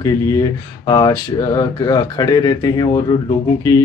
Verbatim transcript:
के लिए आ, श, आ, खड़े रहते हैं और लोगों की